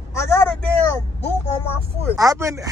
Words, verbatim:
I got a damn boot on my foot. I've been